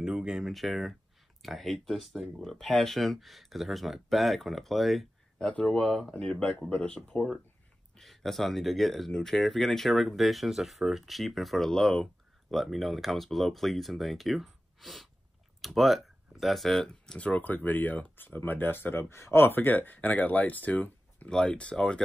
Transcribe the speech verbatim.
New gaming chair. I hate this thing with a passion because it hurts my back when I play. After a while, I need a back with better support. That's all I need to get as a new chair. If you got any chair recommendations that's for cheap and for the low, let me know in the comments below, please, and thank you. But that's it. It's a real quick video of my desk setup. Oh, I forget, and I got lights too. Lights. Always got